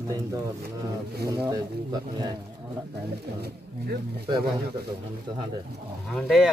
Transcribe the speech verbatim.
Tendo na buka nya. Ora kan. Pe bang Tuhan deh.